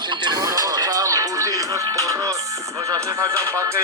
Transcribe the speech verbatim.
Sin telefono, Sam, Putin, porros, os hacen falta un paquete.